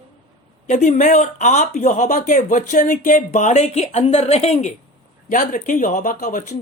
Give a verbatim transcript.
यदि मैं और आप यहोवा के वचन के बाड़े के अंदर रहेंगे। याद रखें, यहोवा का वचन